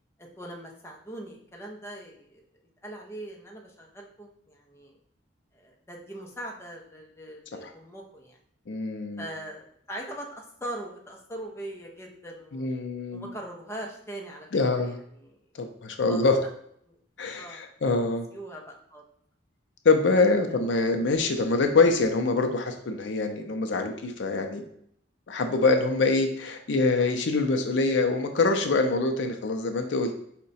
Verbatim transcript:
أنتم لمّا تساعدوني الكلام ده ي يتقال عليه إن أنا باشغّلكم؟ يعني آآ ده دي مساعدة ل ل صح. لأمكم يعني. إمم. فساعتها بقى اتأثّروا، اتأثّروا بيّا جدًا و وما إمم. كرروهاش تاني على فكرة آه. يعني طب ما شاء خلاص الله. بقى آه، آه. نسيوها بقى خالص. طب طب ما ماشي، طب ما ده كويس، يعني هم برضه حسّوا إن هي يعني إن هم زعّلوكِ، فيعني حبّوا بقى إن هم إيه، ي يشيلوا المسؤولية وما تكرّرش بقى الموضوع تاني خلاص زي ما أنتِ قُلتِ.